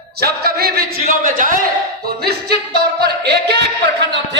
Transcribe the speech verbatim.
जब कभी भी जिलों में जाए तो निश्चित तौर पर एक एक प्रखंड अध्यक्ष